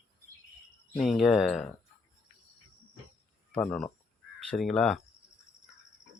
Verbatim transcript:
நீங்கள் பண்ணணும். சரிங்களா?